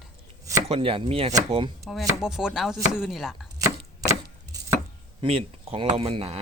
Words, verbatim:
คนหยาดเมียครับผมเพราะแม่เราบ่โฟนเอาซื่อๆนี่ล่ะมีดของเรามันหนา